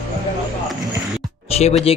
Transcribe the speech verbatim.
छः बजे